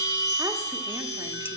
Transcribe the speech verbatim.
As to answering to